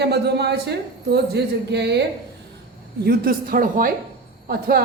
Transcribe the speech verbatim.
બાંધવામાં આવે છે તો જે જગ્યાએ યુદ્ધ સ્થળ હોય અથવા